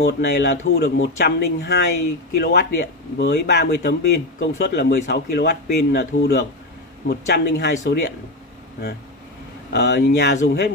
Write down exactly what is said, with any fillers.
một này là thu được một trăm lẻ hai ki lô oát điện với ba mươi tấm pin, công suất là mười sáu ki lô oát pin, là thu được một trăm lẻ hai số điện. À, nhà dùng hết